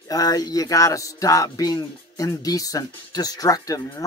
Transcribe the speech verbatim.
Uh, you gotta stop being indecent, destructive,